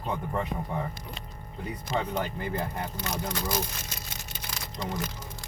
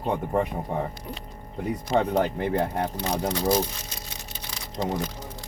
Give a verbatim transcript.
caught the brush on fire. But he's probably like maybe a half a mile down the road from where the